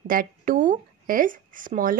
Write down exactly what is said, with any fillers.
that two is smaller